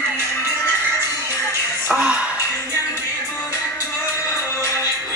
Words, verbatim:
Ah.